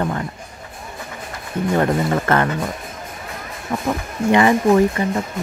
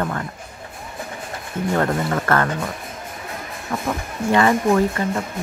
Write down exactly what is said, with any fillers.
മാണ് ഇന്നിവിടെ നിങ്ങൾ കാണുന്നത്. അപ്പം ഞാൻ പോയി കണ്ട